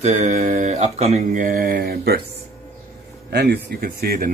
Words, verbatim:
uh, upcoming uh, births, and you, you can see the